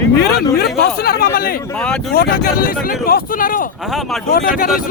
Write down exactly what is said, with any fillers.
మీరు మీరు తోస్తున్నారు మమ్మల్ని ఫోటో జర్నలిస్టులు తోస్తున్నారు.